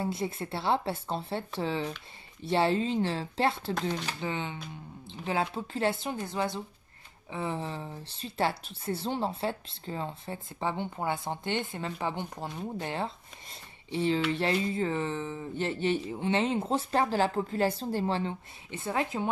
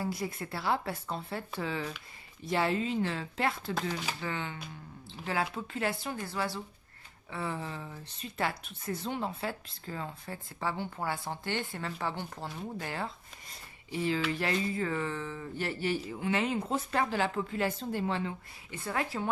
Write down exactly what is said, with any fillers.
et cetera. Parce qu'en fait, euh, il y a eu une perte de, de, de la population des oiseaux euh, suite à toutes ces ondes, en fait, puisque en fait, c'est pas bon pour la santé, c'est même pas bon pour nous, d'ailleurs. Et il euh, y a eu, euh, y a, y a, on a eu une grosse perte de la population des moineaux. Et c'est vrai que moi,